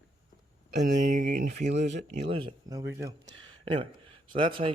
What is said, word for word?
And then you, if you lose it, you lose it. No big deal. Anyway, so that's how you